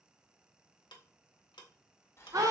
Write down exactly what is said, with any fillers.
(no speech)